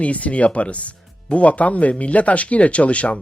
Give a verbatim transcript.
iyisini yaparız. Bu vatan ve millet aşkıyla çalışan